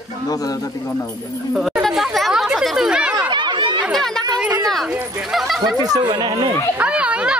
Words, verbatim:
दस हजार जति गर्न हो पच्चीस सौ भने